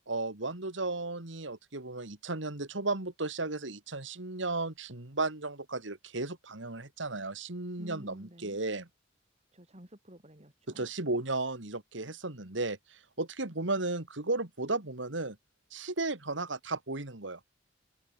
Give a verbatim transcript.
어 무한도전이 어떻게 보면 이천 년대 초반부터 시작해서 이천십 년 중반 정도까지 이렇게 계속 방영을 했잖아요, 십 년 음 네. 넘게. 저 장수 그쵸. 프로그램이었죠. 십오 년 이렇게 했었는데 어떻게 보면은 그거를 보다 보면은 시대의 변화가 다 보이는 거예요.